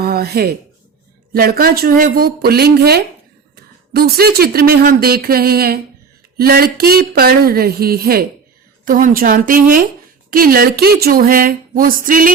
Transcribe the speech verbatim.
है। लड़का जो है वो पुल्लिंग है। दूसरे चित्र में हम देख रहे हैं लड़की पढ़ रही है, तो हम जानते हैं कि लड़की जो है वो स्त्रीलिंग